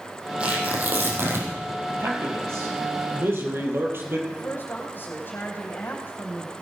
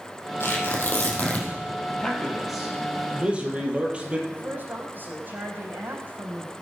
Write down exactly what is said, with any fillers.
After this, misery lurks beneath. First officer charging aft from the